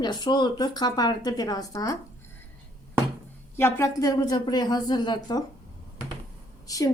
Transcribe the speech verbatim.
Soğudu, kabardı biraz daha. Yapraklarımızı buraya hazırladım. Şimdi